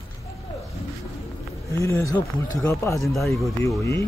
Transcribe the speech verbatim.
이래서 볼트가 빠진다 이거지요.